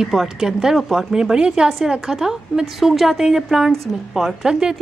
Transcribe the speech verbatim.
Pot के अंदर। वो पॉट मैंने बड़ी एहतियात से रखा था, मैं सूख जाते हैं जब प्लांट्स, में पॉट रख देती